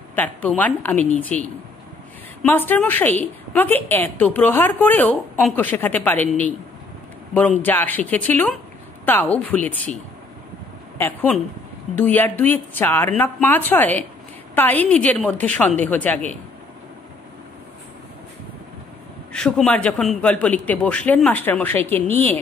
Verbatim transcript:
তার প্রমাণ আমি নিজেই। মাস্টারমশাই আমাকে এত প্রহার করেও অঙ্ক শেখাতে পারেননি, বরং যা শিখেছিলুম তাও ভুলেছি। এখন দুই আর দুই চার না পাঁচ হয়, তাই নিজের মধ্যে সন্দেহ জাগে। সুকুমার যখন গল্প লিখতে বসলেন মাস্টারমশাইকে নিয়ে,